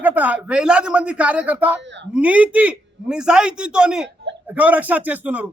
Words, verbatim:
వేలాది మంది కార్యకర్త నీతి నిజాయితీతోని గౌరక్ష చేస్తున్నారు.